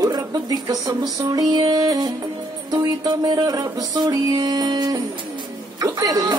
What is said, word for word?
रब दी कसम सोनिए तू ही तो मेरा रब सोनिए।